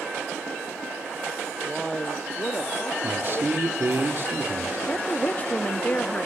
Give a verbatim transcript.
Why, what a... A rich woman dare her